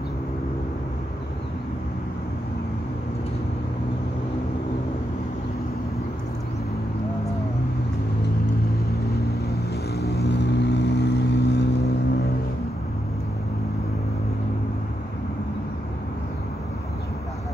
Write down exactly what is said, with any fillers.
(no speech)